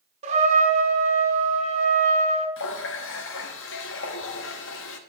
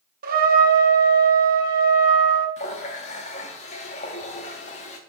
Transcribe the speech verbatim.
(no speech)